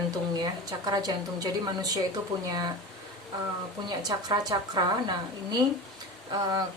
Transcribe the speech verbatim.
jantung ya, cakra jantung. Jadi manusia itu punya uh, punya cakra-cakra. Nah ini uh,